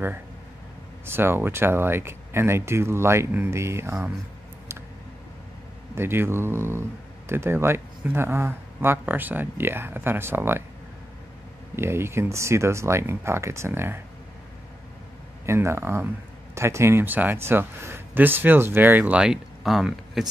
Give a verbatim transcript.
so which I like, and they do lighten the um they do did they lighten the uh, lock bar side? Yeah, I thought I saw light. Yeah, you can see those lightning pockets in there in the um titanium side. So this feels very light. Um it's